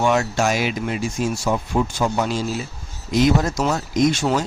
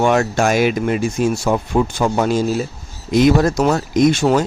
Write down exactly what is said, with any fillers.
তোমার diet, medicine, সব food সব বানিয়ে নিলে। এইবারে তোমার এই সময়